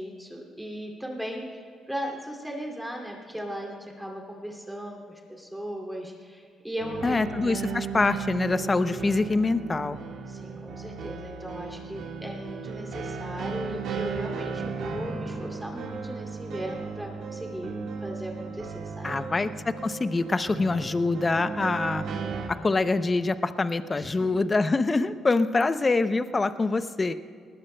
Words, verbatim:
Isso. E também pra socializar, né, porque lá a gente acaba conversando com as pessoas, e é um É, ambiente tudo isso faz parte, né, da saúde física e mental. Sim, com certeza. Então acho que é muito necessário e que eu realmente vou me esforçar muito nesse inverno pra conseguir fazer acontecer, Ah, sabe. vai que você vai conseguir, o cachorrinho ajuda, a a colega de de apartamento ajuda. Foi um prazer, viu, falar com você.